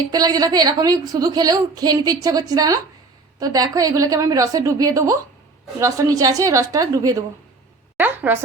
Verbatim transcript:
দেখতে লাগছে দেখো এরকমই শুধু খেলেও খেয়ে নিতে ইচ্ছা করছে তাই না। তো দেখো এগুলোকে আমি রসে ডুবিয়ে দেবো, রসটা নিচে আছে রসটা ডুবিয়ে দেবো রস